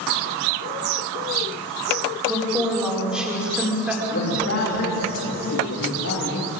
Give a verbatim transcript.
The four-hour shift can affect the travel activity of your body